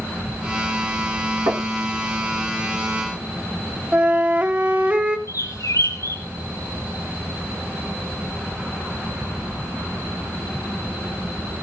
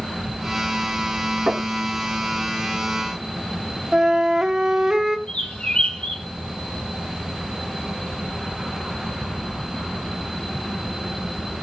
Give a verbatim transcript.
(no speech)